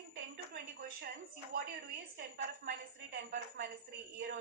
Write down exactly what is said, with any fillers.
In ten to twenty questions, you what you do is ten power of minus three, ten power of minus three, here